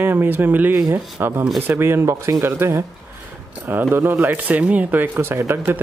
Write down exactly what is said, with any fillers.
हमें इसमें मिली गई है। अब हम इसे भी अनबॉक्सिंग करते हैं। दोनों लाइट सेम ही है तो एक को साइड रख देते हैं।